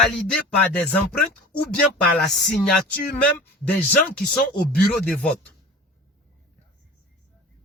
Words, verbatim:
validé par des empreintes ou bien par la signature même des gens qui sont au bureau de vote.